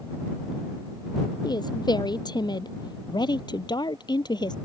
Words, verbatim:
He is very timid, ready to dart into his